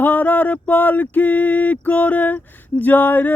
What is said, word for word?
হারার পালকি করে যায় রে